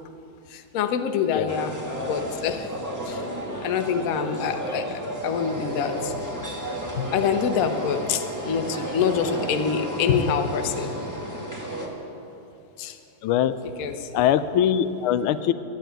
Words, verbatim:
Now people do that, yeah, but uh, I don't think um, I, I, I want to do that. I can do that, but not to, not just with any anyhow person Well, because I actually, I was actually